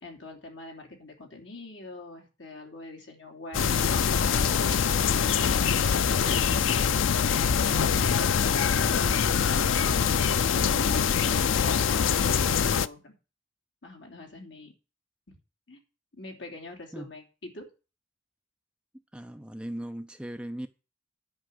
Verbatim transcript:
en todo el tema de marketing de contenido, este, algo de diseño web bueno, más o menos ese es mi, mi pequeño Ah, resumen. ¿Y tú? ah, vale, no, muy chévere.